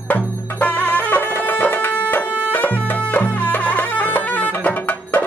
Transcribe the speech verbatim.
(no speech)